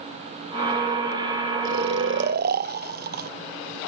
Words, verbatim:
(no speech)